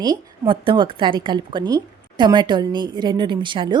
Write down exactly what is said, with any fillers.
మొత్తం ఒకసారి కలుపుకొని టమాటోల్ని రెండు నిమిషాలు